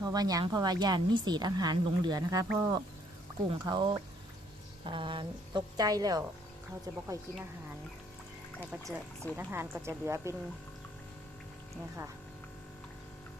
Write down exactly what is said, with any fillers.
เพราะว่าหยังเพราะว่าย่านมีเศษอาหารหลงเหลือนะคะเพราะกุ้งเขาตกใจแล้วเขาจะบ่ค่อยกินอาหารแต่ก็จะเศษอาหารก็จะเหลือเป็นนี่ค่ะ